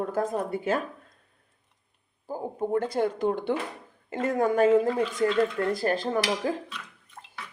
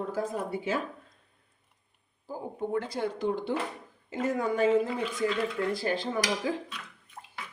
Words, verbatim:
കൊടുക്കാൻ ശ്രദ്ധിക്കുക. അപ്പോൾ ഉപ്പ് കൂടെ ചേർത്ത് കൊടുത്തു. ഇനി നന്നായി ഒന്ന് മിക്സ് ചെയ്തെടുത്തതിന് ശേഷം നമുക്ക്